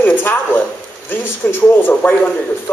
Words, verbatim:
a tablet, these controls are right under your thumb.